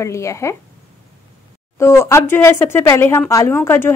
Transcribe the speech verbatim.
कर लिया है। तो अब जो है सबसे पहले हम आलूओं का जो